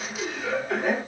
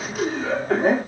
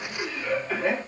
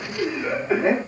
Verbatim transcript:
(no speech)